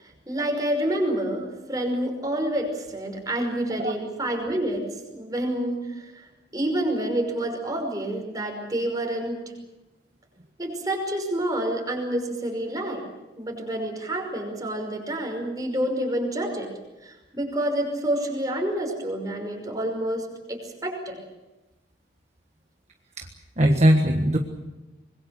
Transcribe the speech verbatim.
Like I remember, friend who always said I'll be ready in five minutes when even when it was obvious that they weren't. It's such a small, unnecessary lie, but when it happens all the time, we don't even judge it because it's socially understood and it's almost expected. Exactly.